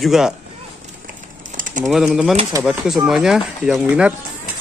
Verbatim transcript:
juga. Semoga teman-teman, sahabatku semuanya yang minat